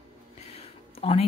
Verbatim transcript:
On a